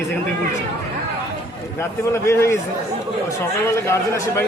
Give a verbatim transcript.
সেখান থেকে বলছি রাত্রিবেলা বের হয়ে গেছে, সকালবেলা গার্জেন আসে বাড়ি